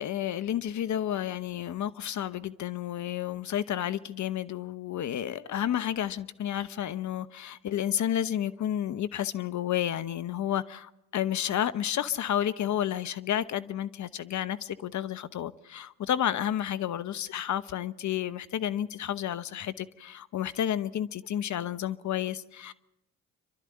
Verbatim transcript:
آآ اللي أنتِ فيه دوّة يعني موقف صعب جدًا و ومسيطر عليكِ جامد، وأهم حاجة عشان تكوني عارفة إنه الإنسان لازم يكون يبحث من جوّاه، يعني إن هو آآ مش ع مش شخص حواليكِ هو اللي هيشجّعِك قد ما أنتِ هتشجّعي نَفْسِك وتاخدي خطوات. وطبعًا أهم حاجة برضه الصحّة، فأنتِ محتاجة إن أنتِ تحافظي على صحّتِك، ومحتاجة إنِّك أنتِ تمشي على نظام كويس.